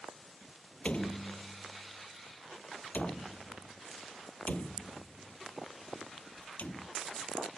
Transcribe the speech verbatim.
(no speech)